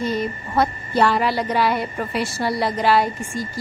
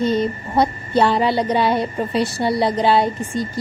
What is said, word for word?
ये बहुत प्यारा लग रहा है, प्रोफेशनल लग रहा है, किसी की